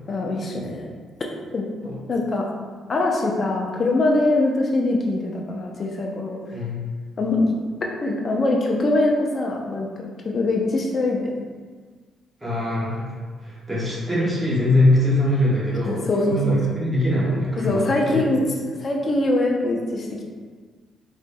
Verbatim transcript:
あ、一緒ね。なんか、嵐が車でずっと シーディー 聴いてたから、小さい頃。うん、あんまり、あんまり曲名とさ、なんか曲が一致してないんだよね。ああ、なんか、だ知ってるし、全然口ずさめるんだけど、そうそれがそうそうそ確認できないもんね、う。そう、車とかで。最近、最近ようやく一致してきた。